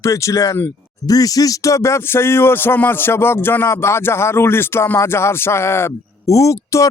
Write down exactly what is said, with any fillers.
পেয়েছিলেন। বিশিষ্ট ব্যবসায়ী ও সমাজসেবক জনাব আজাহারুল ইসলাম আজাহার সাহেব। উক্ত